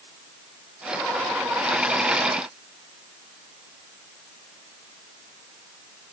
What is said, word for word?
(no speech)